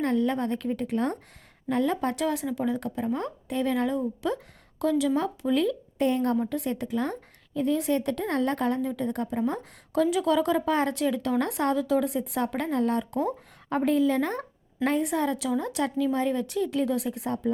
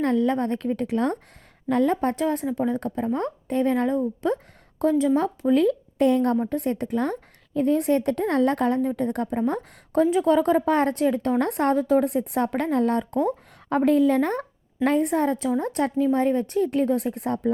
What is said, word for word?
நல்லா வதக்கி விட்டுக்கலாம். நல்லா பச்சை வாசனை போனதுக்கப்புறமா தேவையான அளவு உப்பு, கொஞ்சமாக புளி, தேங்காய் மட்டும் சேர்த்துக்கலாம். இதையும் சேர்த்துட்டு நல்லா கலந்து விட்டதுக்கப்புறமா கொஞ்சம் குறை குறைப்பாக அரைச்சி எடுத்தோன்னா சாதத்தோடு சேர்த்து சாப்பிட நல்லாயிருக்கும். அப்படி இல்லைன்னா நைஸாக அரைச்சோன்னா சட்னி மாதிரி வச்சு இட்லி தோசைக்கு சாப்பிட்லாம்.